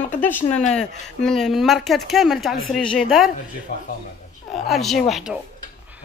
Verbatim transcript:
ما نقدرش من من ماركات كامل تاع الفريجيدار الجي وحده.